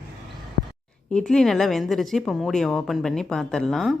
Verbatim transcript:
இட்லி நல்லா வெந்துருச்சு. இப்போ மூடியை ஓப்பன் பண்ணி பார்த்துடலாம்.